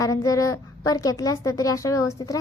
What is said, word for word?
कारण जर परक्यातले असतं तरी अशा व्यवस्थित